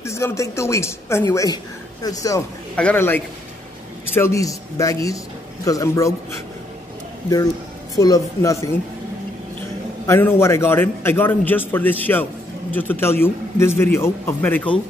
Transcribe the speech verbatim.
This is gonna take two weeks. Anyway, so I gotta like sell these baggies because I'm broke. They're full of nothing. I don't know what I got him. I got him just for this show, just to tell you this video of medical.